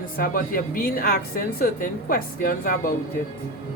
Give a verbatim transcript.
But you've been asking certain questions about it.